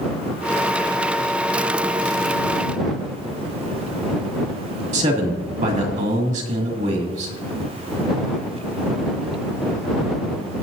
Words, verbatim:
Seven, by that long scan of waves.